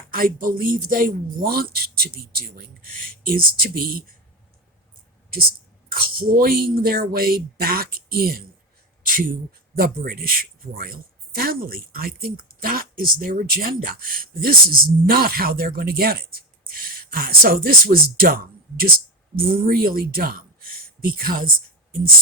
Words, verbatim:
I believe they want to be doing is to be just cloying their way back in to the British royal family. I think that is their agenda. This is not how they're going to get it. Uh, so this was dumb, just really dumb, because instead